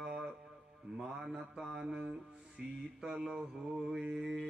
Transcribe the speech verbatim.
मानतान शीतल होए।